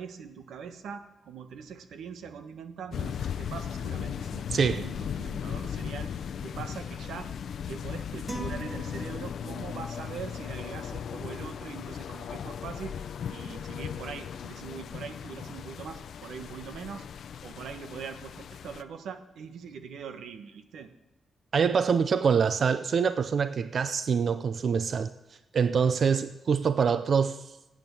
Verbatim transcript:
es en tu cabeza, como tenés experiencia condimentando, ¿qué pasa seguramente? Sí. Sería, ¿qué pasa? Que ya te podés configurar en el cerebro cómo vas a ver si le agregás esto o el otro, y entonces como es más fácil, y si bien por ahí, por ahí puedes hacer un poquito más, por ahí un poquito menos, o por ahí te podés haber puesto esta otra cosa, es difícil que te quede horrible, ¿viste? A mí me pasa mucho con la sal. Soy una persona que casi no consume sal. Entonces, justo para otros